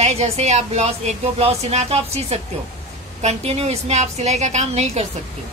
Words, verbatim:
जैसे आप ब्लाउज एक दो ब्लाउज सिना तो आप सी सकते हो, कंटिन्यू इसमें आप सिलाई का काम नहीं कर सकते हो।